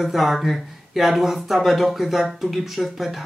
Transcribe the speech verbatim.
sagen, ja, du hast aber doch gesagt, du gibst es bei